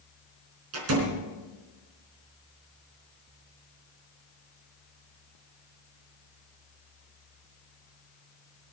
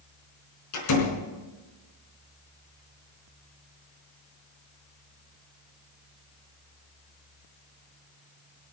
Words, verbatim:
(no speech)